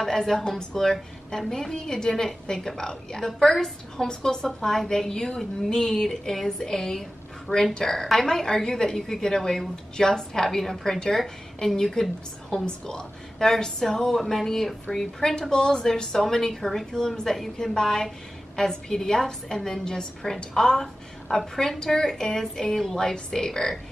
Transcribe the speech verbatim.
as a homeschooler that maybe you didn't think about yet. The first homeschool supply that you need is a printer. I might argue that you could get away with just having a printer and you could homeschool. There are so many free printables, there's so many curriculums that you can buy as P D Fs and then just print off. A printer is a lifesaver.